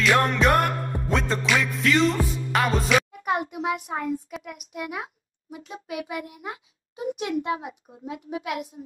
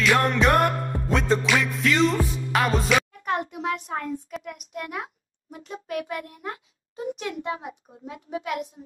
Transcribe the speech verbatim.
Young up with the quick fuse. I was कल तुम्हारा science का टेस्ट है ना, मतलब पेपर है ना, तुम चिंता मत करो, मैं तुम्हें पहले समझ